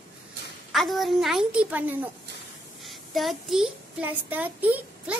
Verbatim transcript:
அது ஒரு ninety பண்ணனும். thirty plus thirty plus